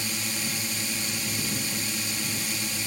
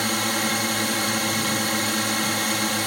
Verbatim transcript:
(no speech)